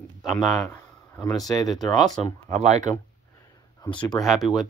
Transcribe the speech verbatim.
I'm not, I'm going to say that they're awesome. I like them. I'm super happy with